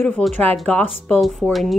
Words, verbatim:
beautiful track Gospel for a New